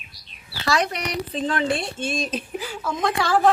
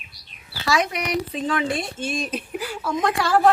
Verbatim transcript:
hi friends, ఇంకోండి ఈ అమ్మ చాలా